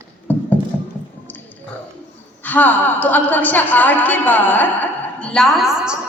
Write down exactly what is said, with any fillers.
हाँ, तो अब कक्षा आठ के बाद लास्ट